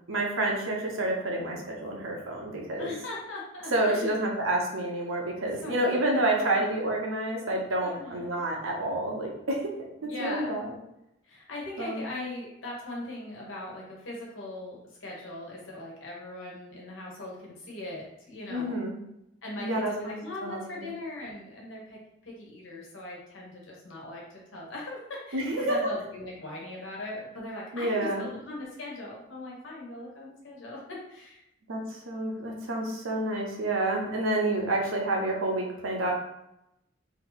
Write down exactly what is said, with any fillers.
My friend, she actually started putting my schedule in her phone because so she doesn't have to ask me anymore because, you know, even though I try to be organized, I don't I'm not at all, like, it's really Yeah. bad. Um Mhm. Yeah, that's what I have to tell her. Yeah. That's so that sounds so nice, yeah, and then you actually have your whole week planned out.